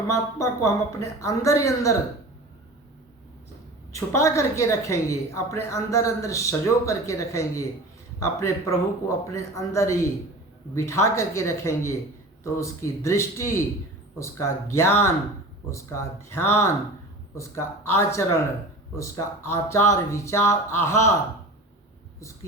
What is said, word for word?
परमात्मा को हम अपने अंदर ही अंदर छुपा करके रखेंगे, अपने अंदर अंदर सजो करके रखेंगे, अपने प्रभु को अपने अंदर ही बिठा करके रखेंगे, तो उसकी दृष्टि, उसका ज्ञान, उसका ध्यान, उसका आचरण, उसका आचार विचार आहार, उसकी